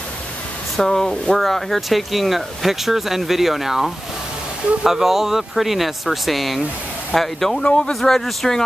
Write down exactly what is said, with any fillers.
So we're out here taking pictures and video now of all the prettiness we're seeing. I don't know if it's registering on